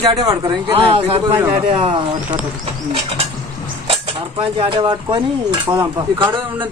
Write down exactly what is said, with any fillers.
ఆడే పడతారు సర్పంచ్ ఆడే పట్టుకొని పోదాం.